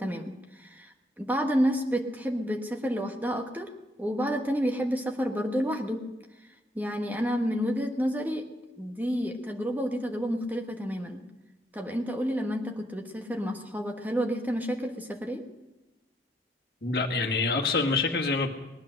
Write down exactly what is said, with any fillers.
تمام. بعض الناس بتحب تسافر لوحدها اكتر، وبعض التاني بيحب السفر برضو لوحده. يعني انا من وجهة نظري دي تجربة ودي تجربة مختلفة تماما. طب انت قولي، لما انت كنت بتسافر مع صحابك هل واجهت مشاكل في السفرية؟ لا يعني اكثر المشاكل زي ما